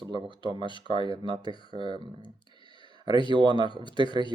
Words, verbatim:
особливо хто мешкає на тих регіонах, в тих регіонах,